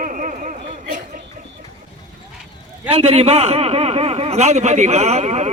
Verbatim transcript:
ஏன் தெரியுமா? அதாவது பாத்தீங்கன்னா